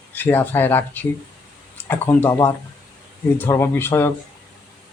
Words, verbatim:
সে আশায় রাখছি। এখন তো আবার এই ধর্ম বিষয়ক